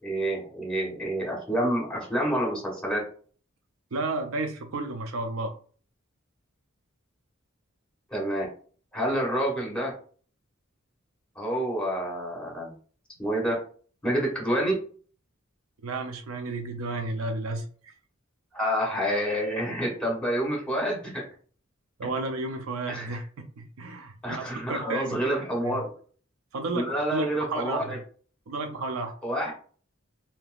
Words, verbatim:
إيه إيه إيه افلام افلام ولا مسلسلات؟ لا، دايس في كله ما شاء الله. تمام. هل الراجل ده هو اسمه ايه ده، ماجد الكدواني؟ لا مش ماجد الكدواني، لا للأسف. آه حي- طب يومي فؤاد؟ هو أنا بيومي فؤاد. يلا دور خلاص تاني. غلب حمار. فاضل لك لا لا فاضل لك غلب محاولة واحدة. حماري. فاضل لك محاولة واحدة. واحد.